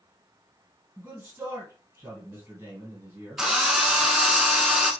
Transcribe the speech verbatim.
"Good start," shouted Mister Damon in his ear.